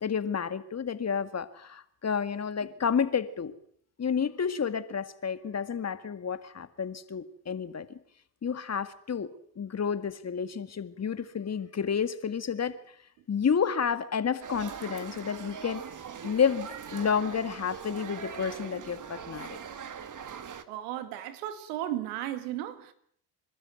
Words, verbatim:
that you've married to, that you have uh, uh, you know like committed to. You need to show that respect. It doesn't matter what happens to anybody. You have to grow this relationship beautifully, gracefully, so that you have enough confidence so that you can live longer happily with the person that you've got married. Oh, that was so nice, you know.